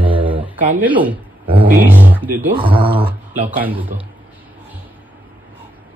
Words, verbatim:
कान ले लूं? बीस दे दो, लाओ कान दे दो।